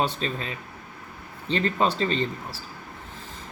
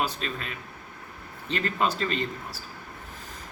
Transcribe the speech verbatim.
Positive है, ये भी पॉजिटिव है, ये भी पॉजिटिव।